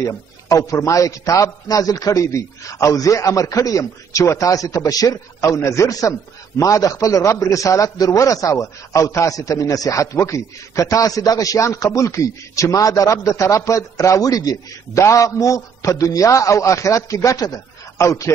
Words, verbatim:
یم او پر ما یې کتاب نازل کړی دی او زه امر کړی یم چې و تاسې ته بشیر او نذیر سم ما د خپل رب رسالت در ورساوه او تاسې ته مې نصیحت وکړي که تاسې دغه شیان قبول کړي چې ما د رب د طرفه راوړي دي دا مو په دنیا او آخرت کې ګټه ده او